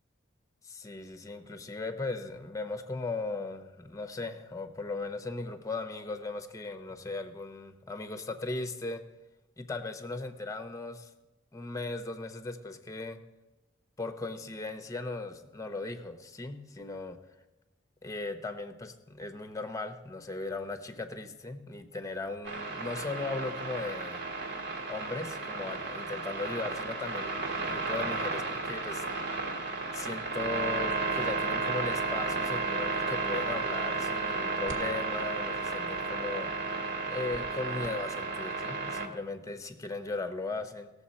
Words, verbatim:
Sí, sí, sí, inclusive pues vemos como, no sé, o por lo menos en mi grupo de amigos vemos que, no sé, algún amigo está triste y tal vez uno se entera unos un mes, dos meses después que por coincidencia nos, nos lo dijo, ¿sí? Sino eh, también pues es muy normal, no sé, ver a una chica triste ni tener a un, no solo hablo como de hombres, como a- intentando ayudar, sino también un grupo de mujeres porque pues siento que ya tienen como el espacio seguro en el que pueden hablar sin ningún problema, no se sienten como eh, con miedo a sentir, ¿sí? Simplemente si quieren llorar lo hacen.